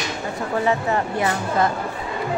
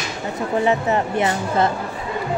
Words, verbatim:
la cioccolata bianca.